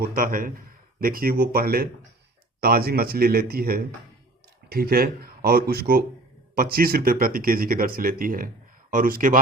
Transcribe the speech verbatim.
होता है। देखिए वो पहले ताज़ी मछली लेती है, ठीक है, और उसको पच्चीस रुपये प्रति केजी के दर से लेती है, और उसके बाद